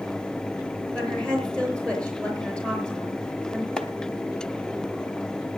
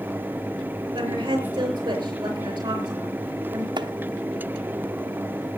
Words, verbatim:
But her head still twitched like an automaton.